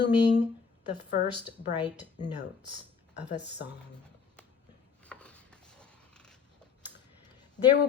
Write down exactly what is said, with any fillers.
blooming the first bright notes of a song. There will